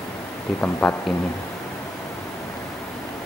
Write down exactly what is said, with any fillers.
di tempat ini.